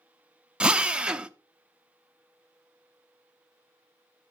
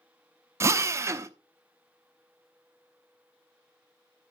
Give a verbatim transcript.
(no speech)